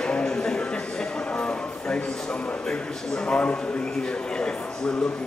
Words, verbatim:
home here. Uh, thank you so much. Thank you so much. We're honored to be here. We're looking